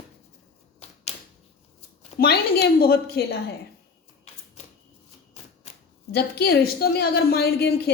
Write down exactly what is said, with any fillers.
mind game बहुत खेला है, जबकि रिश्तों में अगर माइंड गेम खेल